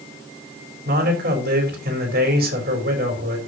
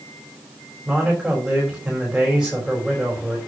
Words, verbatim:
Monica lived in the days of her widowhood.